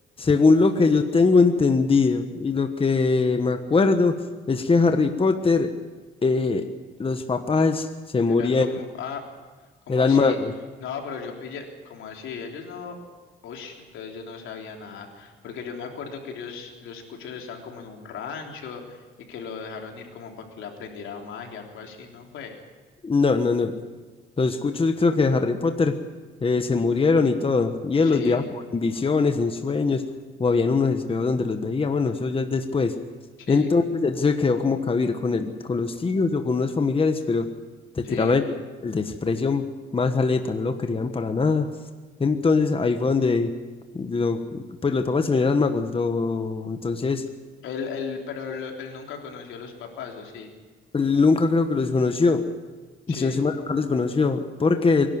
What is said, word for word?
Según lo que yo tengo entendido y lo que me acuerdo es que Harry Potter, eh, los papás se Eran murieron, como, ah, ¿cómo eran magos. así? No, pero yo pillé, ¿cómo así? Ellos no, uy, entonces yo no sabía nada, porque yo me acuerdo que ellos, los cuchos estaban como en un rancho y que lo dejaron ir como para que le aprendiera magia, algo así, ¿no fue? No, no, no. Los escuchos creo que de Harry Potter eh, se murieron y todo. Y él los veía como Sí, en visiones, en sueños, o habían unos espejos donde los veía. Bueno, eso ya es después. sí. Entonces él se quedó como cabir con el, con los tíos o con unos familiares, pero te tiraba el, Sí, el desprecio más aleta, no lo querían para nada. Entonces ahí fue donde lo- pues los papás también eran magos. Lo, entonces él, él, pero él, él nunca conoció a los papás, ¿o sí? él nunca creo que los conoció. Si no se mal, Sí, nunca los conoció. Porque